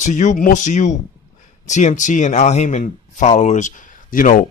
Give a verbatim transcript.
to you, most of you T M T and Al Heyman followers, you know,